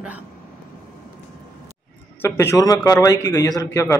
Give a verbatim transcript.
रहा। सर पेशोर में कार्रवाई की गई है, सर क्या कर